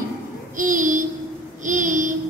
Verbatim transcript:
E, E.